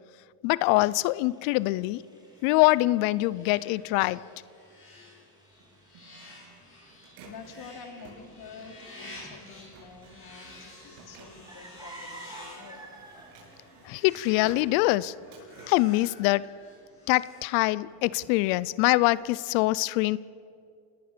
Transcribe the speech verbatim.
but also incredibly rewarding when you get it right. That's what I'm hoping for too. Something that has a solid foundation to it. It really does. I miss the tactile experience. My work is so screen